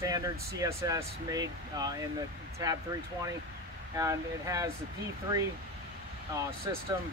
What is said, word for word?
standard C S S made uh, in the Tab three twenty, and it has the P three uh, system